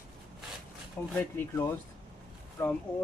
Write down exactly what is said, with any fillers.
completely closed from all